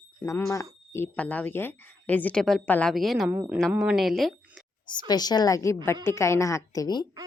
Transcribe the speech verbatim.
ನಮ್ಮ ಈ ಪಲಾವಿಗೆ ವೆಜಿಟೇಬಲ್ ಪಲಾವಿಗೆ ನಮ್ಮ ನಮ್ಮ ಮನೆಯಲ್ಲಿ ಸ್ಪೆಷಲ್ಲಾಗಿ ಬಟ್ಟಿ ಕಾಯಿನ ಹಾಕ್ತೀವಿ.